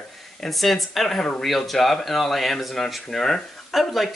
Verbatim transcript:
And since I don't have a real job and all I am is an entrepreneur, I would like